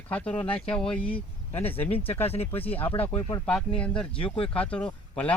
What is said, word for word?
ખાતરો નાખ્યા હોય એ અને જમીન ચકાસણી પછી આપણા કોઈ પણ પાકની અંદર જે કોઈ ખાતરો ભલા